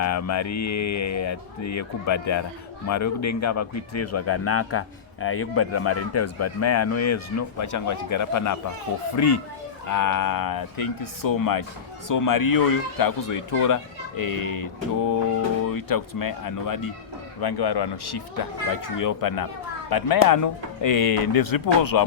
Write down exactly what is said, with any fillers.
mari yekubhadhara. Mwari wekudenga vakuitire zvakanaka yekubhadhara marentals, but mai anoye zvino vachanga vachigara panapa for free. Uh, thank you so much. So mari iyoyo taakuzoitora eh, toita kuti mai ano vadi vange vari vanoshifta vachiuyawo panapa, but mai ano eh, ndezvipowo zva